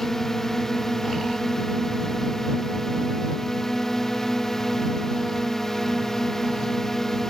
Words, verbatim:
(no speech)